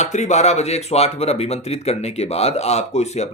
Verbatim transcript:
रात्रि बारह बजे एक सौ आठ पर अभिमंत्रित करने के बाद आपको इसे